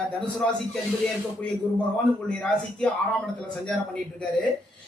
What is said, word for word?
தனுசு ராசிக்கு அதிபதியா இருக்கக்கூடிய குரு பகவான் உங்களுடைய ராசிக்கு ஆறாம் இடத்துல சஞ்சாரம் பண்ணிட்டு இருக்காரு.